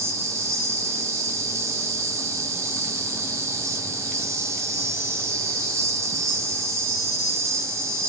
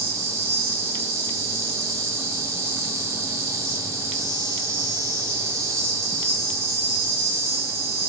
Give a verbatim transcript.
(no speech)